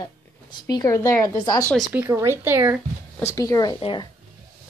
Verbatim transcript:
speaker there. There's actually a speaker right there. A speaker right there.